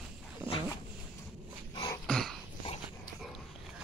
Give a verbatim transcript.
(no speech)